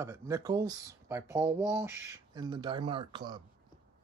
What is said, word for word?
Nichols by Paul Walsh in the Die Mart Club.